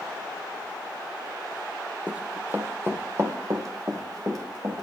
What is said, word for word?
(no speech)